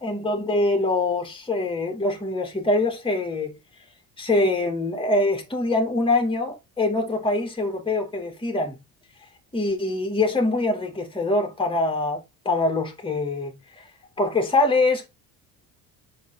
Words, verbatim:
en donde los, eh, los universitarios se, se eh, estudian un año en otro país europeo que decidan. Y, y eso es muy enriquecedor para, para los que... Porque sales